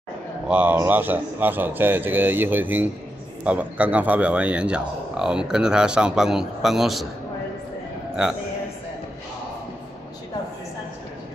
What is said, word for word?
哇，拉手拉手在这个议会厅发表刚刚发表完演讲啊，我们跟着他上办公办公室啊。